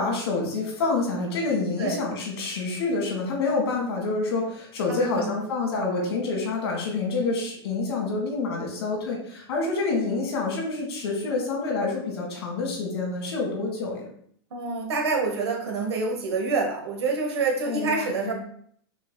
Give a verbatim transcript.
把手机放下来，这个影对。响是持续的是吗？他没有办法就是说手机好像放下了，我停止刷短视频，这个是影响就立马地消退，而是说这个影响是不是持续了相对来说比较长的时间呢？是有多久呀？嗯，大概我觉得可能得有几个月吧，我觉得就是就一开始的时候